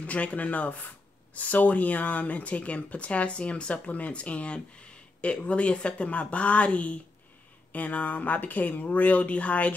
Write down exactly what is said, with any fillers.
drinking enough sodium and taking potassium supplements, and it really affected my body. And um, I became real dehydrated.